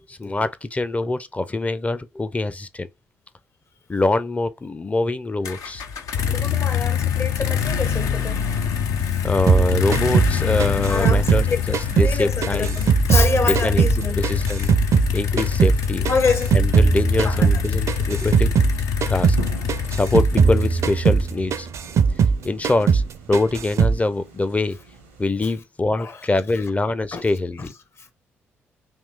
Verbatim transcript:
Smart kitchen robots, coffee maker, cooking assistant, lawn mow- mowing robots, देखो तुम आराम से प्लेट चम्मच नहीं ले सकते थे। uh, robots uh, आराम से matters प्लेट because they नहीं ले save सकते time, थे, सारी they आवाज can आती है improve इसमें। precision, increase safety, और कैसे? handle dangerous और repetitive repetitive tasks, support people with special needs. In short, robotic enhance the, the way we live, work, travel, learn, and stay healthy.